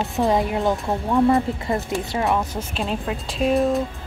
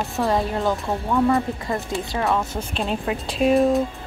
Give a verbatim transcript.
So at your local Walmart, because these are also skinny for two.